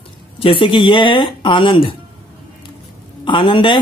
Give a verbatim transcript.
जैसे कि ये है आनंद, आनंद है